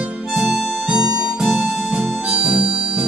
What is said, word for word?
(no speech)